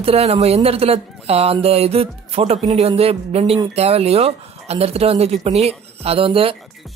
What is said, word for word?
இடத்துல நம்ம எந்த இடத்துல அந்த இது போட்டோ பின்னாடி வந்து பிளெண்டிங் தேவையில்லையோ அந்த இடத்துல வந்து கிளிக் பண்ணி அதை வந்து